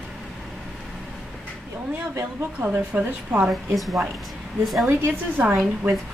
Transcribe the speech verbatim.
The only available color for this product is white. This L E D is designed with